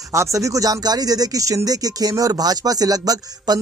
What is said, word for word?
आप सभी को जानकारी दे दें कि शिंदे के खेमे और भाजपा से लगभग